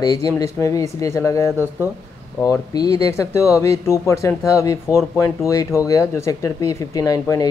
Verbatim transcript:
AGM list में भी इसलिए चला गया दोस्तों। और पी देख सकते हो अभी टू परसेंट था, अभी फोर पॉइंट टू एट हो गया, जो sector P fifty nine point eight